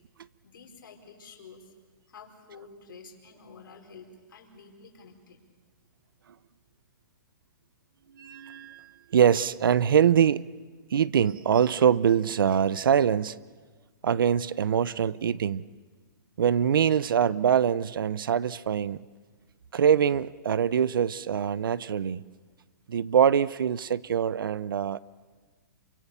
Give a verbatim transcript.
This cycle shows how food, rest, and overall health are deeply connected. Yes, and healthy eating also builds uh, resilience against emotional eating. When meals are balanced and satisfying, craving uh, reduces uh, naturally. The body feels secure and uh,